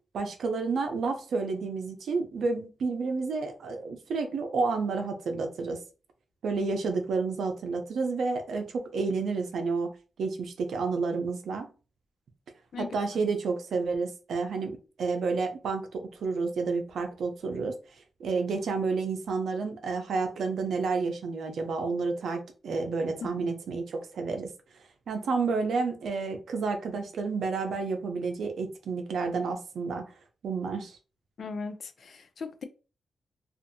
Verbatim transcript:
başkalarına laf söylediğimiz için böyle birbirimize sürekli o anları hatırlatırız. Böyle yaşadıklarımızı hatırlatırız ve e, çok eğleniriz hani o geçmişteki anılarımızla. Ne Hatta güzel. şeyi de çok severiz. E, hani e, böyle bankta otururuz ya da bir parkta otururuz. E, geçen böyle insanların e, hayatlarında neler yaşanıyor acaba? Onları tak e, böyle tahmin etmeyi çok severiz. Yani tam böyle e, kız arkadaşların beraber yapabileceği etkinliklerden aslında bunlar. Evet. Çok